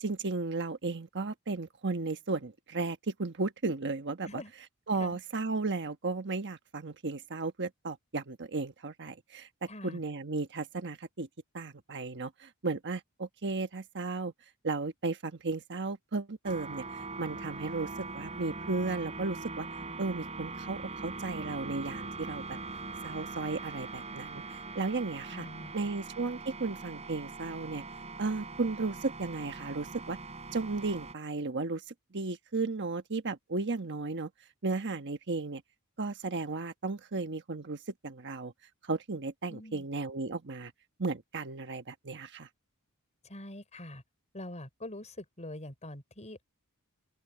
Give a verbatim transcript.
จริง ๆ เราเองก็เป็นคนในส่วนแรกที่คุณพูดถึงเลยว่า แบบว่าพอค่ะ เศร้าแล้วก็ไม่อยากฟังเพลงเศร้าเพื่อตอกย้ำตัวเองเท่าไร แต่ค่คุณะ เนี่ยมีทัศนคติที่ต่างไปเนาะ เหมือน อะ โอเค ถ้าเศร้าแล้วไปฟังเพลงเศร้าเพิ่มเติมเนี่ย มันทำให้รู้สึกว่ามีเพื่อน แล้วก็รู้สึกว่า เออ มีคนเข้าอกเข้าใจเราในยามที่เราแบบเศร้าสร้อย อะไรแบบนั้น แล้วอย่างเงี้ยค่ค่ะ ะ ในช่วงที่คุณฟังเพลงเศร้าเนี่ย เอ่อ คุณรู้สึกยังไงคะ? รู้สึกว่าจมดิ่งไป หรือว่ารู้สึกดีขึ้นเนาะ ที่แบบ อุ๊ย อย่างน้อยเนาะ เนื้อหาในเพลงเนี่ย ก็แสดงว่าต้องเคยมีคนรู้สึกอย่างเรา เขาถึงได้แต่งเพลงอืม แนวนี้ออกมาเหมือนกัน อะไรแบบเนี้ยค่ะ ใช่ค่ะ เราอะก็รู้สึกเลยอย่างตอนที่